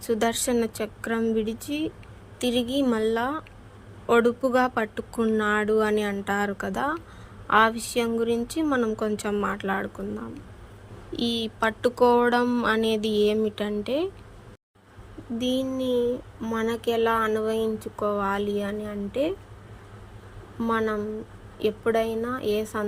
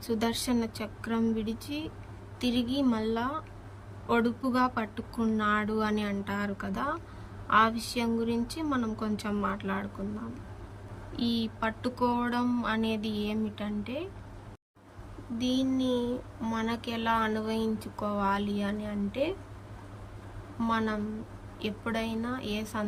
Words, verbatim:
సుదర్శన చక్రం విడిచి తిరిగి మళ్ళా ఒడుపుగా పట్టుకున్నాడు అని అంటారు కదా, ఆ విషయం గురించి మనం కొంచెం మాట్లాడుకుందాం. ఈ పట్టుకోవడం అనేది ఏమిటంటే, దీన్ని మనకి ఎలా అన్వయించుకోవాలి అని అంటే, మనం ఎప్పుడైనా ఏ